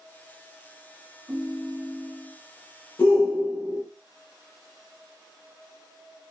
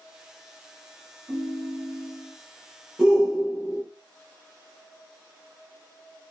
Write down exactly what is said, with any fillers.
(no speech)